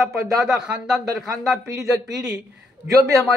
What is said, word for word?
परदादा खानदान दर खानदान पीढ़ी दर पीढ़ी जो भी हमारे